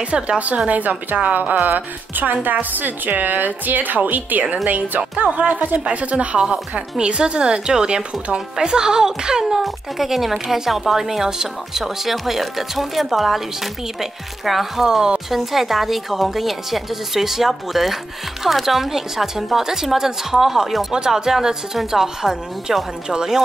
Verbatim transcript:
黑色比较适合那种比较呃穿搭视觉街头一点的那一种。但我后来发现白色真的好好看，米色真的就有点普通，白色好好看哦。大概给你们看一下我包里面有什么。首先会有一个充电宝啦，旅行必备，然后春菜打底口红跟眼线，就是随时要补的化妆品。小钱包，这钱包真的超好用，我找这样的尺寸找很久很久了，因为